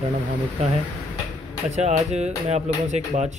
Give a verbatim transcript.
मेरा नाम हामिद का है। अच्छा, आज मैं आप लोगों से एक बात